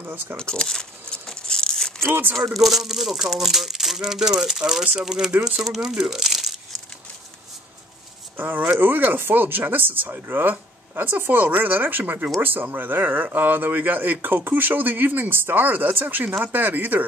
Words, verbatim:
That's kind of cool. Oh, it's hard to go down the middle column, but we're going to do it. I already said we're going to do it, so we're going to do it. Alright, oh, we got a foil Genesis Hydra. That's a foil rare. That actually might be worth some right there. Uh, then we got a Kokusho the Evening Star. That's actually not bad either.